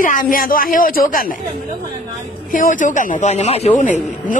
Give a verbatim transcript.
咱们多还有九根没，还有九根的多，你妈九没。